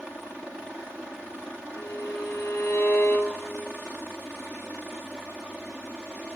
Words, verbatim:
(no speech)